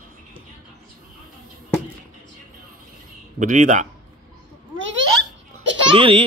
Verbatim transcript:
Berdiri tak? Berdiri. Berdiri.